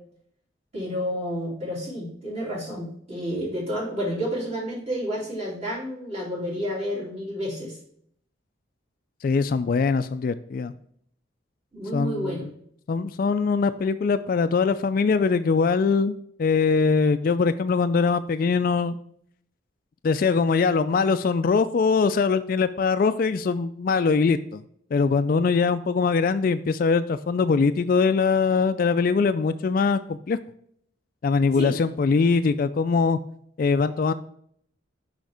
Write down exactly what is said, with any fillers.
Pero, pero sí, tienes razón. Eh, de todas, bueno, yo personalmente, igual si las dan, las volvería a ver mil veces. Sí, son buenas, son divertidas. Muy, muy bueno. Son, son, son unas películas para toda la familia, pero que igual eh, yo, por ejemplo, cuando era más pequeño no decía como ya, los malos son rojos, o sea, los- tienen la espada roja y son malos y listo. Pero cuando uno ya es un poco más grande y empieza a ver el trasfondo político de la, de la película, es mucho más complejo. La manipulación Sí, política, cómo eh, van tomando.